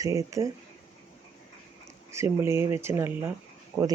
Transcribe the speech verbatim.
சேர்த்து சிம்லேயே வச்சு நல்லா கொதி